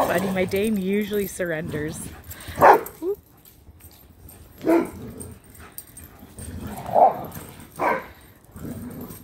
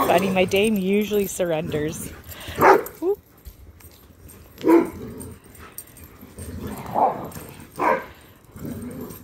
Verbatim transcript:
Funny, my Dane usually surrenders. Ooh.